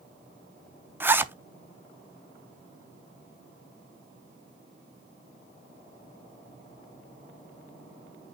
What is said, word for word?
(no speech)